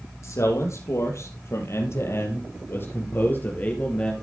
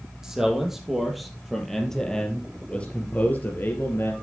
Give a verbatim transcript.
Selwyn's force from end to end was composed of able men